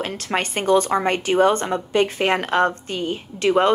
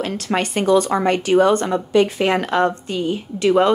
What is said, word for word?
into my singles or my duos. I'm a big fan of the duos.